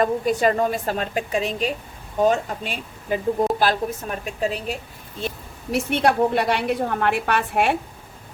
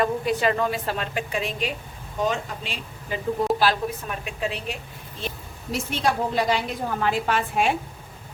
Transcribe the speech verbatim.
प्रभु के चरणों में समर्पित करेंगे और अपने लड्डू गोपाल को भी समर्पित करेंगे। ये मिश्री का भोग लगाएंगे जो हमारे पास है।